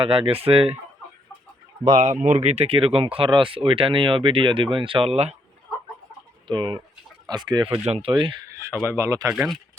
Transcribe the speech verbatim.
টাকা গেছে বা মুরগিতে কীরকম খরচ ওইটা নিয়েও ভিডিও দিব ইনশাআল্লাহ। তো আজকে এ পর্যন্তই, সবাই ভালো থাকেন।